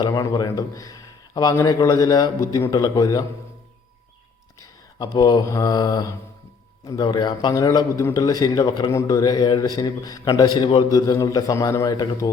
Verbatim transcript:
സ്ഥലമാണ് പറയേണ്ടത്. അപ്പോൾ അങ്ങനെയൊക്കെയുള്ള ചില ബുദ്ധിമുട്ടുകളൊക്കെ വരിക. അപ്പോൾ എന്താ പറയുക, അപ്പോൾ അങ്ങനെയുള്ള ബുദ്ധിമുട്ടുള്ള ശനിയുടെ വക്രം കൊണ്ട് ഒരു ഏഴര ശനി കണ്ട ശനി പോലെ ദുരിതങ്ങളുടെ സമാനമായിട്ടൊക്കെ തോന്നും.